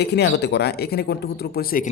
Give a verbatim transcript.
এইখিনি আগতে কৰা, এইখিনি কোনটো সূত্ৰ পৰিছে?